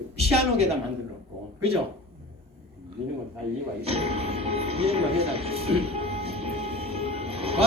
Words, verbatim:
피아노계다 만들었고, 그죠? 이런 건 다 이유가 있어요. 이런 걸 해다